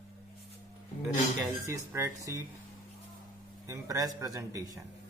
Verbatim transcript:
Very Kelsey spreadsheet, Impress presentation.